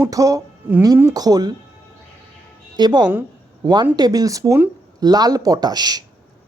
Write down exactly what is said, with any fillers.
মুঠো নিমখোল এবং one table spoon লাল potash.